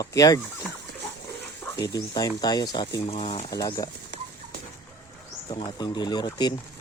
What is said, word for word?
Backyard. Feeding time tayo sa ating mga alaga. Itong ating daily routine.